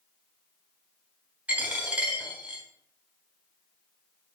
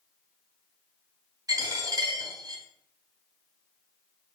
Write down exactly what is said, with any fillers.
(no speech)